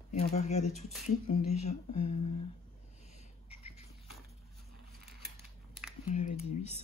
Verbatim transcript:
Et on va regarder tout de suite. Donc déjà, euh, j'avais dit huit cents.